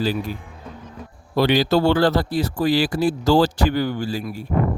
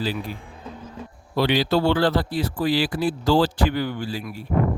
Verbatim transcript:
मिलेंगी। और ये तो बोल रहा था कि इसको एक नहीं दो अच्छी भी मिलेंगी।